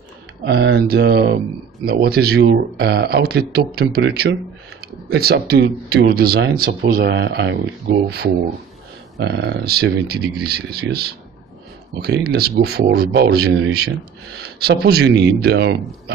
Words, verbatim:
And um, what is your uh, outlet top temperature? It's up to, to your design. Suppose I, I will go for uh, seventy degrees Celsius. Okay, let's go for power generation. Suppose you need uh,